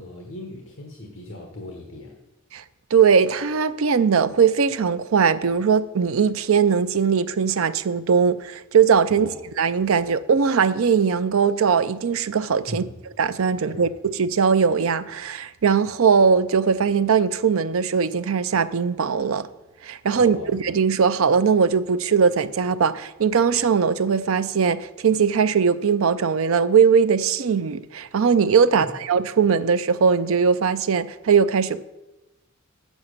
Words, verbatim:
呃，阴雨天气比较多一点。对，它变得会非常快，比如说你一天能经历春夏秋冬，就早晨起哦，来你感觉哇艳阳高照，一定是个好天气，嗯，就打算准备出去郊游呀，然后就会发现，当你出门的时候已经开始下冰雹了，然后你就决哦，定说好了，那我就不去了，在家吧。你刚上楼就会发现天气开始由冰雹转为了微微的细雨，然后你又打算要出门的时候，你就又发现它又开始。